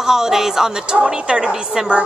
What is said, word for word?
Holidays on the twenty-third of December.